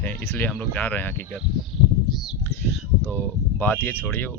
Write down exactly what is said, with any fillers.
सकते हैं, इसलिए हम लोग जा रहे हैं हकीकत। तो बात ये छोड़िए,